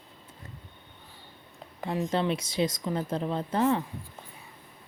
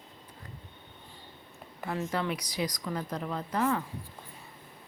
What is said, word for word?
అంతా మిక్స్ చేసుకున్న తర్వాత